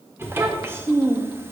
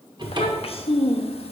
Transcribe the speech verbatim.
P